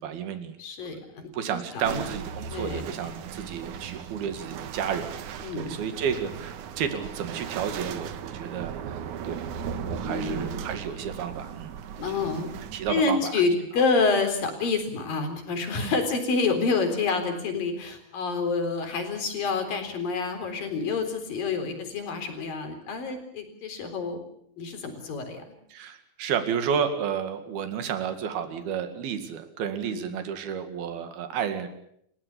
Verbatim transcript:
吧？因为你是，不想去耽误自己的工作，也不想自己去忽略自己的家人，对，所以这个这种怎么去调节，我我觉得，对，还是还是有一些方法，嗯，哦，提到的方法还是举个小例子嘛啊，比方说最近有没有这样的经历？呃，我孩子需要干什么呀？或者是你又自己又有一个计划什么呀？啊，这这时候你是怎么做的呀？是啊，比如说，呃，我能想到最好的一个例子，个人例子，那就是我呃爱人